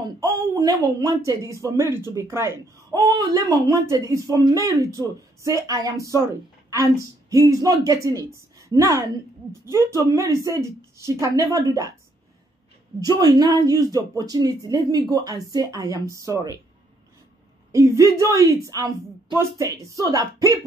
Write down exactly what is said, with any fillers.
All Lemon wanted is for Mary to be crying. All Lemon wanted is for Mary to say, I am sorry. And he is not getting it. Now, due to Mary said she can never do that, Joy now used the opportunity. Let me go and say, I am sorry. He videoed it and posted so that people